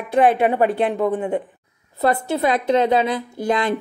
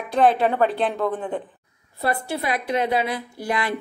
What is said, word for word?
Factor ആയിട്ടാണ് പഠിക്കാൻ പോകുന്നത്. ഫസ്റ്റ് ഫാക്ടർ ഏതാണ്? ലാൻഡ്.